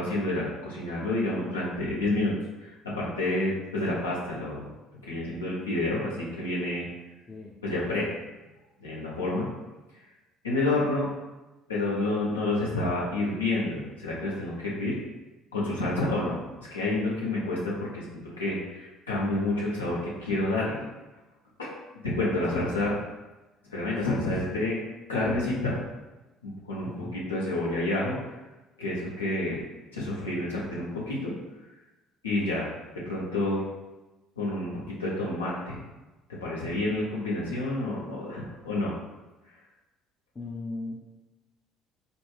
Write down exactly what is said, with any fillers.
haciendo era cocinarlo, digamos, durante diez minutos. La parte, pues, de la pasta, lo lo que viene siendo el fideo, así que viene, Sí. pues, ya pre, en la forma, en el horno, pero no no los estaba hirviendo. ¿Será que los tengo que hervir con su salsa o no? Es que ahí es lo que me cuesta porque siento que cambia mucho el sabor que quiero darle. Te cuento, la salsa, espérame, la salsa es de carnecita, con un poquito de cebolla y ajo, que es que se sofríe en el sartén un poquito, y ya, de pronto con un poquito de tomate. ¿Te parece bien la combinación o, o, o no? Mm,